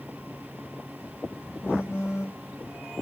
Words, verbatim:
(no speech)